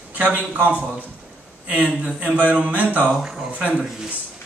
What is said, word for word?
cabin comfort, and environmental friendliness.